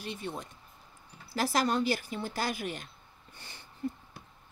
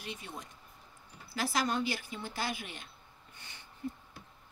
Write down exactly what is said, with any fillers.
живет на самом верхнем этаже.